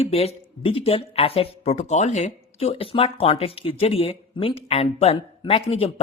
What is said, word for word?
based digital assets protocol है जो smart contract के जरिए मिंट एंड बर्न मैकेनिज्म